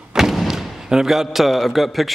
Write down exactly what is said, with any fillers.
And I've got, uh, I've got pictures